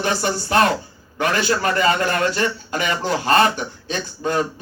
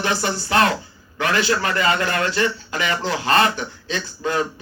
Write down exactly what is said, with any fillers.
સંસ્થાઓ ડોનેશન માટે આગળ આવે છે અને આપણો હાથ એક